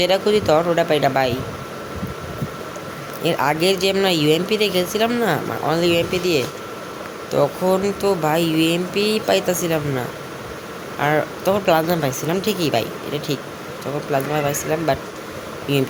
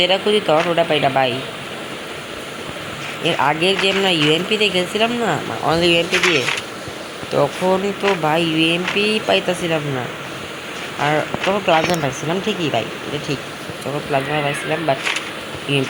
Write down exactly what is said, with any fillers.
এরা খুঁজি তখন ওটা পাই না ভাই। এর আগের যে আমরা ইউএমপিতে গেছিলাম না অনলি ইউএমপি দিয়ে, তখন তো ভাই ইউএমপি পাইতেছিলাম না। আর তখন প্লাজমা পাইছিলাম ঠিকই ভাই, এটা ঠিক, তখন প্লাজমা পাইছিলাম বাট ইউএমপি